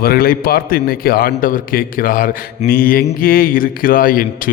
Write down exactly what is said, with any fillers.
அவர்களை பார்த்து இன்னைக்கு ஆண்டவர் கேட்கிறார், நீ எங்கே இருக்கிறாய் என்று.